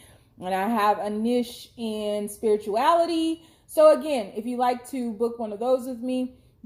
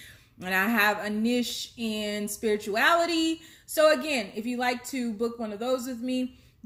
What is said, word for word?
And I have a niche in spirituality. So again, if you like to book one of those with me,